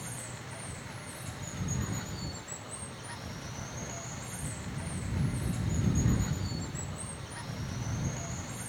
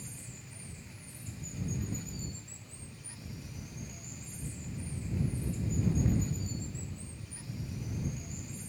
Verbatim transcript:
(no speech)